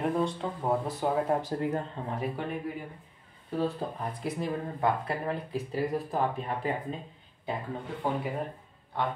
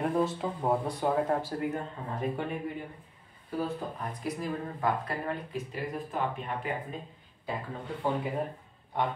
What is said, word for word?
Hello दोस्तों, बहुत बहुत स्वागत है आप सभी का हमारे एक और नई वीडियो में। तो दोस्तों आज की इस नई वीडियो में बात करने वाले किस तरह से दोस्तों आप यहाँ पे अपने टेक्नो के फ़ोन के अंदर आप